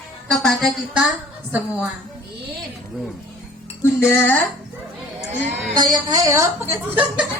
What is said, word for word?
kepada kita semua. Bunda, kalian ayo pengajian.